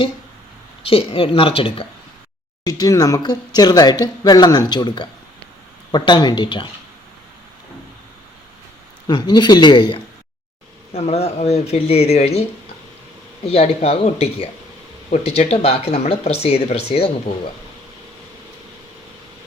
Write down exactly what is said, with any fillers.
നിറച്ചെടുക്കുക. ചുറ്റിന് നമുക്ക് ചെറുതായിട്ട് വെള്ളം നനച്ചു കൊടുക്കുക, ഒട്ടാൻ വേണ്ടിയിട്ടാണ്. ഇനി ഫില്ല് ചെയ്യാം. നമ്മൾ ഫില്ല് ചെയ്ത് കഴിഞ്ഞ് ഈ അടിഭാഗം ഒട്ടിക്കുക. ഒട്ടിച്ചിട്ട് ബാക്കി നമ്മൾ പ്രസ് ചെയ്ത് പ്രസ് ചെയ്ത് അങ്ങ് പോവുക.